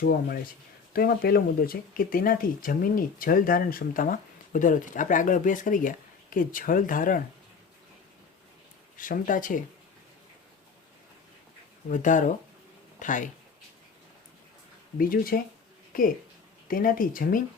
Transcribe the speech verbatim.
જોવા મળે છે। તો એમાં પહેલો મુદ્દો છે કે તેનાથી જમીનની જળ ધારણ ક્ષમતામાં વધારો થાય છે। આપણે આગળ અભ્યાસ કરી ગયા કે જળ ધારણ ક્ષમતા છે વધારો થાય। બીજું છે કે તેનાથી જમીન